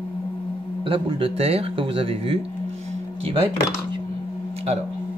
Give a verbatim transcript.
la boule de terre que vous avez vue, qui va être le petit. Alors,